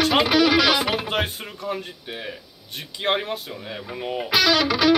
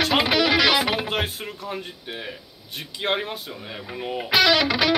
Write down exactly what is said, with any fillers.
ちゃんと音が存在する感じって実機ありますよね。この